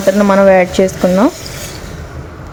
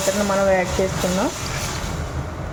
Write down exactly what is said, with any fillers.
వాటర్ని మనం యాడ్ చేసుకుందాం.